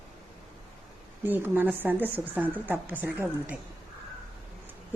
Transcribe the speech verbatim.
నీకు మనశ్శాంతి సుఖశాంతులు తప్పనిసరిగా ఉంటాయి.